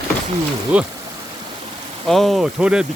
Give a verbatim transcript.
우. 어, 돌에